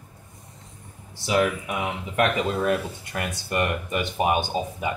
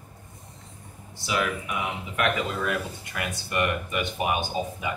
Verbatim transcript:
So um, the fact that we were able to transfer those files off that